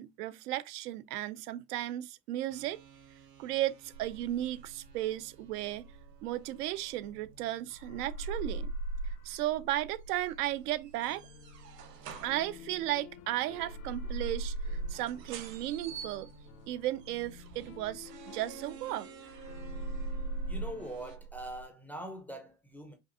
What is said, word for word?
reflection, and sometimes music creates a unique space where motivation returns naturally. So by the time I get back, I feel like I have accomplished something meaningful, even if it was just a walk. You know what? Uh, now that you